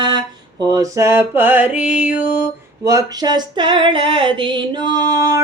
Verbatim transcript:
ಹೊಸ ಪರಿಯು ವಕ್ಷಸ್ಥಳದಿ ನೋಡು.